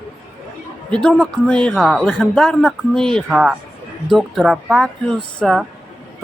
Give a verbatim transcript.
Відома книга, легендарна книга доктора Папіуса